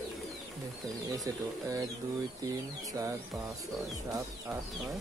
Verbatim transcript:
দেখেন এই সেটও এক দুই তিন চার পাঁচ ছয় সাত আট নয়